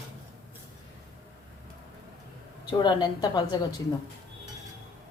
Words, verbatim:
చూడండి ఎంత పలచగా వచ్చిందో.